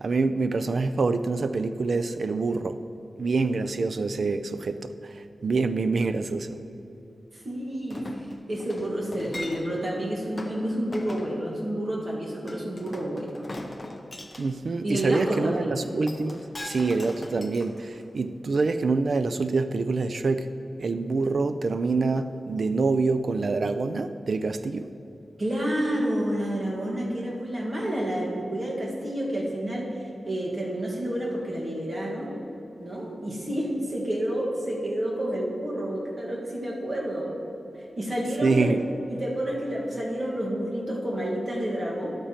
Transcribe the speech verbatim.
A mí mi personaje favorito en esa película es el burro. Bien gracioso ese sujeto. Bien, bien, bien gracioso. Sí, ese burro es terrible, pero también es un, no es un burro bueno, es un burro travieso, pero es un burro bueno. Ujú. Y ¿Y el sabías que gato en una de las también. últimas... Sí, el gato también. ¿Y tú sabías que en una de las últimas películas de Shrek, el burro termina de novio con la dragona del castillo? Claro, la dragona que era pues la mala, la que cuidaba el castillo, que al final eh, terminó siendo buena porque la liberaron, ¿no? Y sí, se quedó, se quedó con el burro, claro que sí me acuerdo. Y salieron, Sí. y te acuerdas que la- salieron los burritos con alitas de dragón.